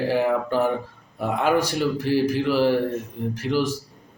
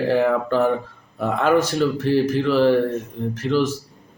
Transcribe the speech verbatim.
আপনার আরও ছিল ফিরোজ